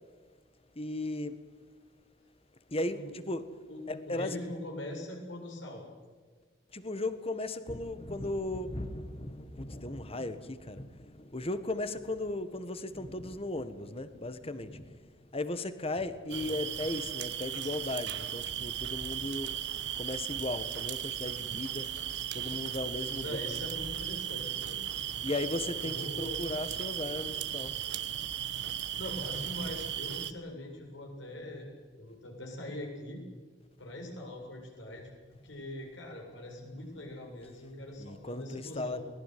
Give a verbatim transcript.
E, e aí, tipo... O, é, é mais... o jogo começa quando salva. Tipo, o jogo começa quando... quando... Putz, deu um raio aqui, cara. O jogo começa quando, quando vocês estão todos no ônibus, né? Basicamente. Aí você cai e é, é isso, né? Pede igualdade. Então, tipo, todo mundo começa igual, com a mesma quantidade de vida, todo mundo dá o mesmo dano. Isso é muito interessante. E aí você tem que procurar suas armas e tal. Não, mas demais. Eu, sinceramente, vou até, vou até sair aqui pra instalar o Fortnite, porque, cara, parece muito legal mesmo. Eu quero só. E quando tu instala,